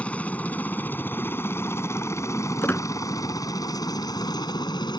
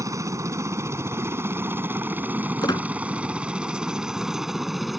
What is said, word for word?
(no speech)